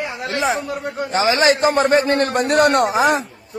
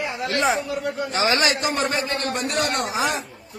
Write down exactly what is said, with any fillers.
ಇಲ್ಲ ನಾವೆಲ್ಲ ಇಟ್ಕೊಂಡ್ ಬರ್ಬೇಕು. ನೀನ್ ಇಲ್ಲಿ ಬಂದಿರೋನು.